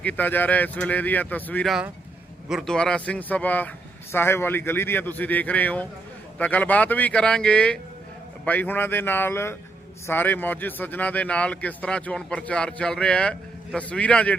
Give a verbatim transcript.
ਕੀਤਾ ਜਾ ਰਿਹਾ। ਇਸ ਵੇਲੇ ਦੀਆਂ ਤਸਵੀਰਾਂ ਗੁਰਦੁਆਰਾ ਸਿੰਘ ਸਭਾ ਸਾਹਿਬ ਵਾਲੀ ਗਲੀ ਦੀਆਂ ਤੁਸੀਂ ਦੇਖ ਰਹੇ ਹੋ। ਤਾਂ ਗੱਲਬਾਤ ਵੀ ਕਰਾਂਗੇ ਬਾਈ ਹੁਣਾਂ ਦੇ ਨਾਲ, ਸਾਰੇ ਮੌਜੂਦ ਸੱਜਣਾ ਦੇ ਨਾਲ, ਕਿਸ ਤਰ੍ਹਾਂ ਚੋਣ ਪ੍ਰਚਾਰ ਚੱਲ ਰਿਹਾ ਹੈ। ਤਸਵੀਰਾਂ